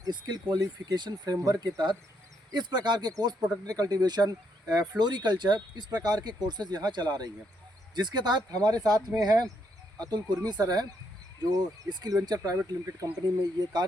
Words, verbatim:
skill qualification framework के तहत इस प्रकार के कोर्स प्रोटेक्टेड कल्टीवेशन, फ्लोरिकल्चर, इस प्रकार के कोर्सेज यहाँ चला रही हैं, जिसके तहत हमारे साथ में हैं अतुल कुर्मी सर हैं, जो skill venture private limited company में ये कार्य